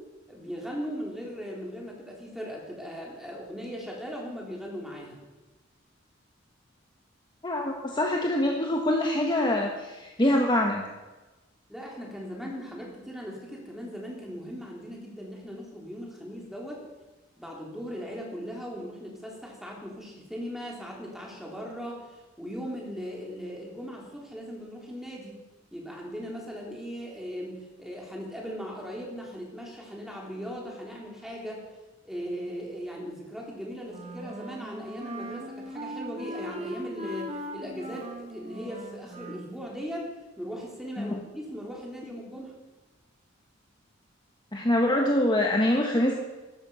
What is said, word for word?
بيغنوا من غير من غير ما تبقى في فرقه، تبقى اغنيه شغاله وهم بيغنوا معاها. آه، الصراحة كده بيلغوا كل حاجة ليها معنى. لا احنا كان زمان حاجات كتير، انا افتكر كمان زمان كان مهم عندنا جدا ان احنا نخرج يوم الخميس دوت بعد الظهر العيله كلها ونروح نتفسح، ساعات نخش سينما، ساعات نتعشى بره، ويوم ال- ال- الجمعه الصبح لازم بنروح النادي. يبقى عندنا مثلا ايه آم، آه، هنتقابل مع قرايبنا، هنتمشى، هنلعب رياضه، هنعمل حاجه. آه، يعني من الذكريات الجميله اللي افتكرها زمان عن ايام المدرسه كانت حاجه حلوه جدا، يعني ايام ال- الاجازات اللي هي في اخر الاسبوع ديت، نروح السينما يوم الخميس ونروح النادي يوم الجمعه. احنا برضو انا يوم الخميس